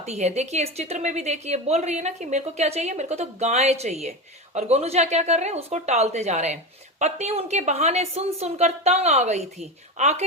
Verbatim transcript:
है। देखिए इस चित्र में भी देखिए बोल रही है ना कि मेरे को क्या चाहिए, मेरे को तो गाय चाहिए, और गोनूजा क्या कर रहे हैं, उसको टालते जा रहे हैं। पत्नी उनके बहाने सुन सुनकर तंग आ गई थी। आखिर